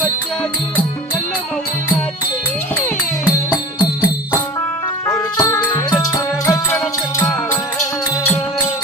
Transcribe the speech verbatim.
(no speech)